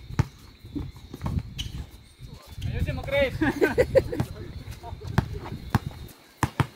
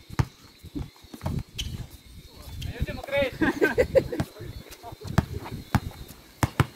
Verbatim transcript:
Ayusin mo, Chris.